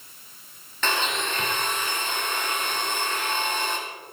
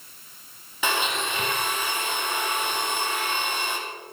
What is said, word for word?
(no speech)